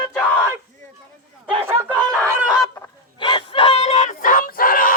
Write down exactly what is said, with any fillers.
চাই।